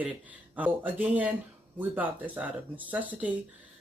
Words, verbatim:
it. Uh, so again, we bought this out of necessity.